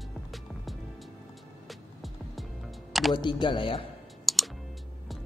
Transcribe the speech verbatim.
dua puluh tiga lah ya.